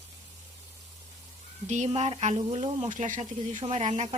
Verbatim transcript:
ডিম আর আলুগুলো মশলার সাথে কিছু সময় রান্না